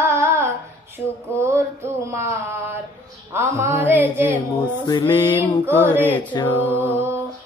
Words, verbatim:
শুকর তোমার আমারে যে মুসলিম করেছো।